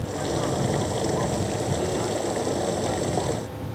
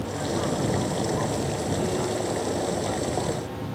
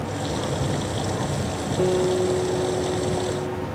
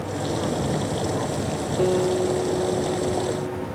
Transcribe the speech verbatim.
(no speech)